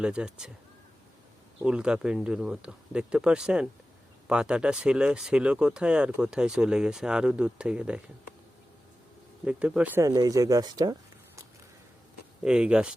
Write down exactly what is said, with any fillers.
চলে যাচ্ছে উল্কা পিণ্ডুর মতো, দেখতে পাচ্ছেন? পাতাটা ছেলে ছিল কোথায় আর কোথায় চলে গেছে, আরো দূর থেকে দেখেন, দেখতে পাচ্ছেন? এই যে গাছটা, এই গাছ